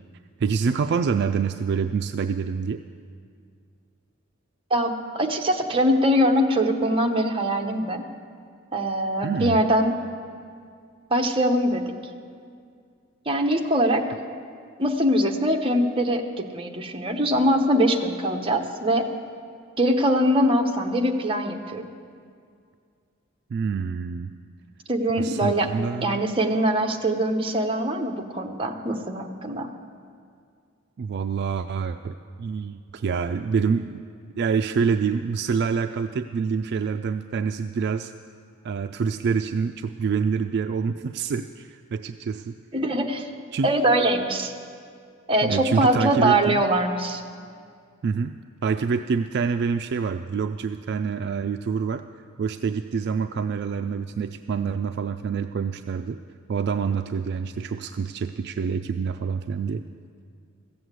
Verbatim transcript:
Peki sizin kafanıza nereden esti böyle bir Mısır'a gidelim diye? Ya açıkçası piramitleri görmek çocukluğumdan beri hayalimdi. Ee, bir Hmm. yerden başlayalım dedik. Yani ilk olarak Mısır Müzesi'ne ve piramitlere gitmeyi düşünüyoruz. Ama aslında beş gün kalacağız ve geri kalanında ne yapsam diye bir plan yapıyorum. Hmm. Sizin böyle Aslında yani senin araştırdığın bir şeyler var mı bu konuda Mısır hakkında? vallahi ya benim yani şöyle diyeyim Mısır'la alakalı tek bildiğim şeylerden bir tanesi biraz e, turistler için çok güvenilir bir yer olmaması açıkçası. Çünkü, Evet öyleymiş. Ee, ya çok çünkü fazla takip ettiğim darlıyorlarmış. hı hı, takip ettiğim bir tane benim şey var. Vlogcu bir tane e, YouTuber var. O işte gittiği zaman kameralarına, bütün ekipmanlarına falan filan el koymuşlardı. O adam anlatıyordu yani işte çok sıkıntı çektik şöyle ekibine falan filan diye.